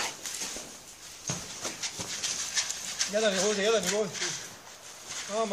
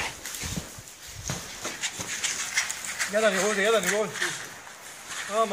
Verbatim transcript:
Nhớ là nhiều thôi, nhớ là nhiều thôi.